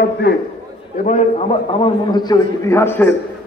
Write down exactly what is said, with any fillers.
এবার আমার আমার মনে হচ্ছে ওই ইতিহাসের